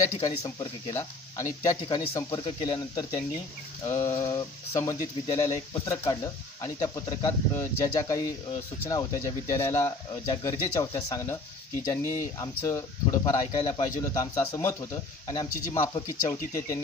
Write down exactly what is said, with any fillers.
त्या ठिकाणी संपर्क केला आणि त्या ठिकाणी संपर्क केल्यानंतर त्यांनी संबंधित विद्यालयाला एक पत्रक काढलं आणि त्या पत्रकात ज्या ज्या काही सूचना होत्या, ज्या विद्यालयाला ज्या गरजेच्या होत्या सांगणं, की ज्यांनी आमचं थोडंफार ऐकायला पाहिजे होतं, आमचं असं मत होतं आणि आमची जी माफक इच्छा होती ते त्यांनी